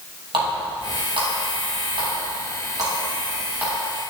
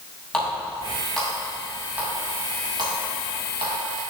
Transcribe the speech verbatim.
(no speech)